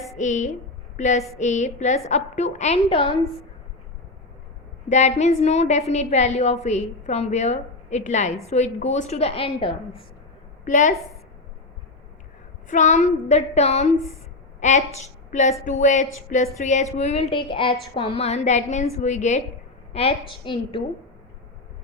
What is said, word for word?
a plus a plus up to n terms. That means no definite value of a from where it lies. So it goes to the n terms. Plus from the terms h plus two h plus three h, we will take h common. That means we get h into